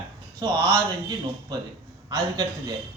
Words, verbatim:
So ஆறு அஞ்சு முப்பது. அதுக்கடுத்தது